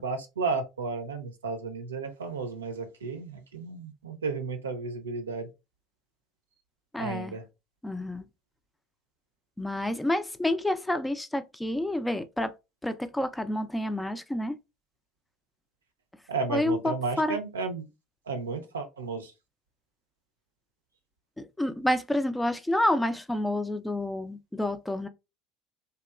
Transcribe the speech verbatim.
clássico lá fora, né? Nos Estados Unidos ele é famoso, mas aqui, aqui não, não teve muita visibilidade É. ainda. Aham. Mas, mas se bem que essa lista aqui, vê, para para ter colocado Montanha Mágica, né? É, mas Foi um Montanha pouco Mágica fora. é, é, é muito famoso. Hum, Mas, por exemplo, eu acho que não é o mais famoso do, do autor, né?